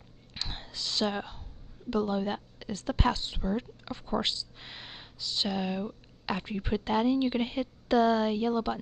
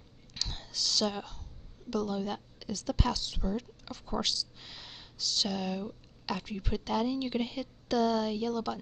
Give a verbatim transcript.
So below that is the password, of course. So after you put that in, you're going to hit the yellow button.